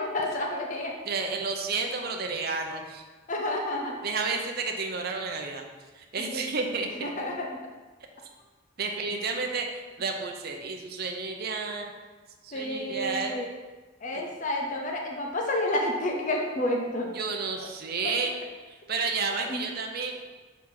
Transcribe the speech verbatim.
sabía. Eh, lo siento, pero te negaron. Déjame decirte que te ignoraron en Navidad. Este, definitivamente la pulsera y su sueño ideal. Sueño sí, ideal. Exacto, pero el papá salió la técnica del cuento. Yo no sé, pero ya va que yo también